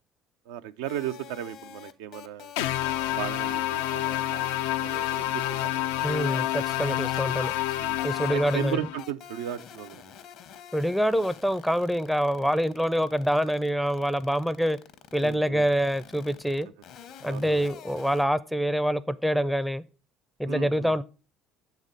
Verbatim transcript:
ఆ! రెగ్యులర్‌గా చూస్తుంటారేమో ఇప్పుడు మనకేమన్నా బాగా చూస్తుంటారు. హ్మ్. ఖచ్చితంగా చూస్తూ ఉంటాను. ఈ దేని 'సుడిగాడు' దేని గాని గురించి ఉంటుంది 'సుడిగాడు' సినిమా గూడా? 'సుడిగాడు' మొత్తం కామెడీ ఇంకా వాళ్ళ ఇంట్లోనే ఒక డాన్ అని ఆహ్, వాళ్ళ బామ్మకి విలన్ హ్మ్. లెక్క హ్మ్. చూపిచ్చి హుహు. అంటే అవునవును. వాళ్ళ ఆస్తి వేరే వాళ్ళు కొట్టేయడం గాని ఇట్లా హ్మ్. జరుగుతా హ్మ్. ఉం